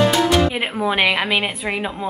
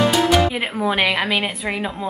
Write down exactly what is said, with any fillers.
Good morning. I mean, it's really not morning.